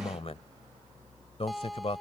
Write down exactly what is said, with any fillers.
moment. Don't think about